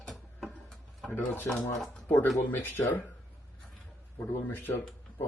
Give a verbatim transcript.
এটা হচ্ছে আমার পোর্টেবল মিক্সচার পোর্টেবল মিক্সচার